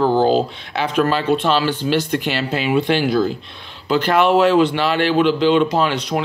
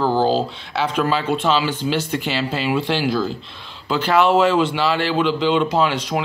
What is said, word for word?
role after Michael Thomas missed the campaign with injury. But Callaway was not able to build upon his twenty